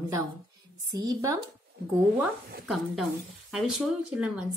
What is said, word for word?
down. C bump, go up, come down. I will show you children once.